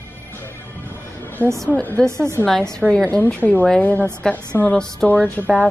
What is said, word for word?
This this is nice for your entryway, and it's got some little storage bath